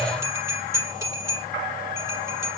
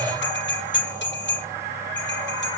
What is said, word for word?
(no speech)